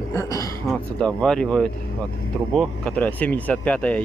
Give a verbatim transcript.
Вот сюда вваривают вот трубу, которая семьдесят пятая